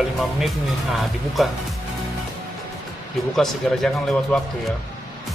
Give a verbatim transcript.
lima menit nih, nah dibuka dibuka segera, jangan lewat waktu ya.